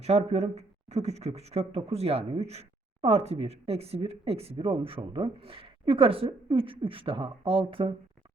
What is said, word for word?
çarpıyorum. Kök üç kök üç kök dokuz yani üç artı bir eksi bir eksi bir olmuş oldu. Yukarısı üç üç daha altı